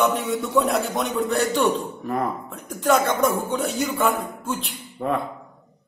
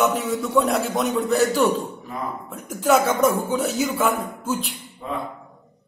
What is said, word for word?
अभी दुकान आगे पानी पड़ पे तो तो ना पर इतना कपड़ा हुकुड़ा ये रुकाल पूछ वाह